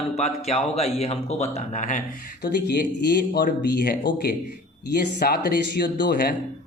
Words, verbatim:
अनुपात क्या होगा ये हमको बताना है। तो देखिए ए और बी है, ओके, ये सात रेशियो दो है